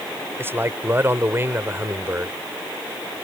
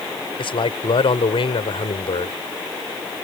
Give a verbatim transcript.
It's like blood on the wing of a hummingbird.